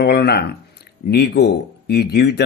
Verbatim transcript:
వలన నీకు ఈ జీవితం